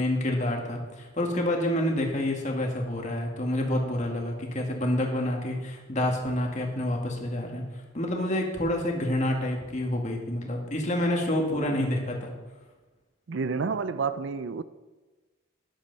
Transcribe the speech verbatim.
Main किरदार था। पर उसके बाद जब मैंने देखा ये सब ऐसा हो रहा है तो मुझे बहुत बुरा लगा कि कैसे बंधक बना के, दास बना के अपने वापस ले जा रहे हैं। तो मतलब मुझे एक थोड़ा सा घृणा टाइप की हो गई थी, मतलब इसलिए मैंने शो पूरा नहीं देखा था। घृणा वाली बात नहीं,